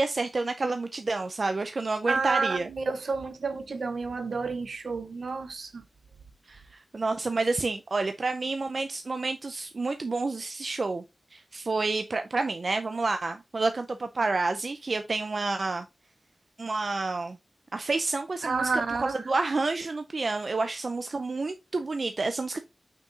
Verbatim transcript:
certo eu naquela multidão, sabe? Eu acho que eu não Ah, aguentaria. eu sou muito da multidão e eu adoro ir em show. Nossa. Nossa, mas assim, olha, pra mim, momentos, momentos muito bons desse show. Foi, pra, pra mim, né? Vamos lá. Quando ela cantou Paparazzi, que eu tenho uma, uma afeição com essa música por causa Ah, do arranjo no piano. Eu acho essa música muito bonita. Essa música